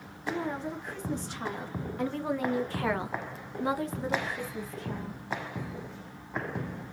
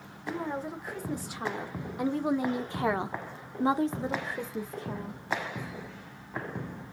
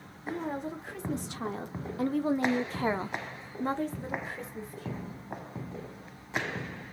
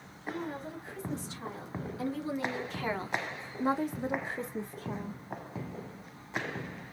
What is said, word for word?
You are a little Christmas child, and we will name you Carol, Mother's little Christmas Carol.